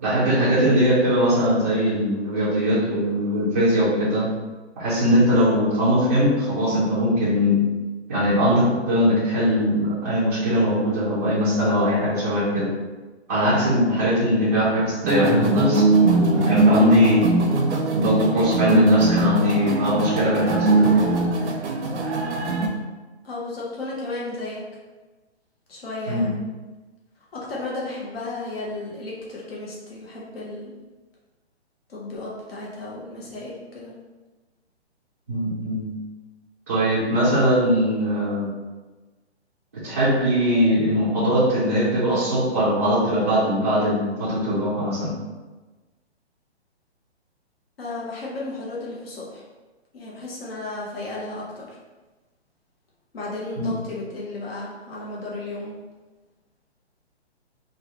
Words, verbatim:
بحب الحاجات اللي هي بتبقى مثلا زي الرياضيات والفيزياء وكده. بحس ان انت لو طالما فهمت خلاص انت ممكن يعني يبقى عندك مقدرة انك تحل اي مشكلة موجودة او اي مسألة او اي حاجة شبه كده، على عكس الحاجات اللي فيها حاجات زي علم النفس. كان عندي برضه كورس في علم النفس، كان عندي معاه مشكلة في نفس الموضوع. اه بالظبط، وانا كمان زيك شوية يعني. اكتر مادة بحبها هي الالكتروكيمستري، بحب التطبيقات بتاعتها والمسائل وكده. م- طيب مثلا آه، بتحبي المحاضرات اللي هي بتبقى الصبح ولا المحاضرات تبقى بعد بعد فترة الراحة مثلا؟ أه بحب المحاضرات اللي في الصبح، يعني بحس ان انا فايقة لها اكتر، بعدين طاقتي بتقل بقى على مدار اليوم.